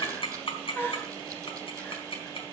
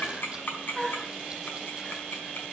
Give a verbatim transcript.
(no speech)